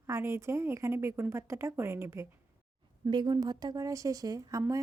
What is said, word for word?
আর এই যে এখানে বেগুন ভর্তাটা করে নেবে। বেগুন ভর্তা করা শেষে আম্মু